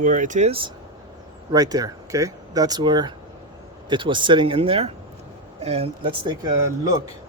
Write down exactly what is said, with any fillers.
where it is, right there, okay? That's where it was sitting in there. And let's take a look